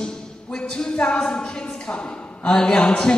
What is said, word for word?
with two thousand kids coming. 啊，两千